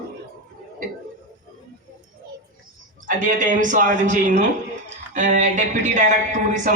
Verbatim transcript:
അദ്ദേഹത്തെ സ്വാഗതം ചെയ്യുന്നു. Deputy director tourism